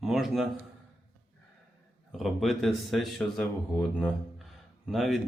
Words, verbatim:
можна робити все, що завгодно. Навіть